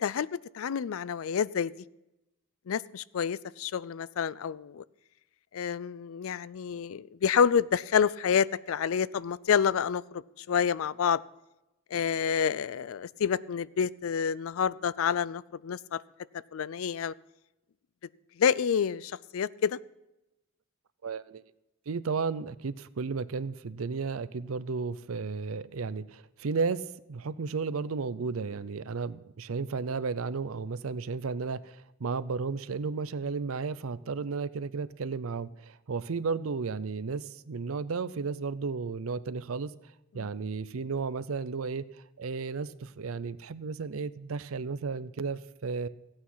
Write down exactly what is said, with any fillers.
أنت هل بتتعامل مع نوعيات زي دي؟ ناس مش كويسة في الشغل مثلًا أو آمم، يعني بيحاولوا يتدخّلوا في حياتك العادية، طب ما يالّا بقى نخرج شوية مع بعض، آآ، سيبك من البيت النهارده، تعالَ نخرج نسهر في الحتة الفلانية، بتلاقي شخصيات كده؟ ويعني في طبعًا أكيد في كل مكان في الدنيا أكيد برضه في يعني في ناس بحُكم شغلي برضه موجودة، يعني أنا مش هينفع إن أنا أبعد عنهم أو مثلًا مش هينفع إن أنا ما أعبّرهمش لإن هم شغالين معايا، فهاضطر إن أنا كده، كده أتكلّم معاهم. هو في برضه يعني ناس من النوع ده وفي ناس برضه النوع التاني خالص، إمم، يعني في نوع مثلًا اللي هو إيه، آآ ناس تف يعني بتحب مثلًا إيه، تتدخّل مثلًا كده في